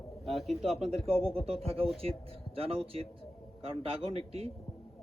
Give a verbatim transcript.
কিন্তু আপনাদেরকে অবগত থাকা উচিত, জানা উচিত, কারণ ড্রাগন একটি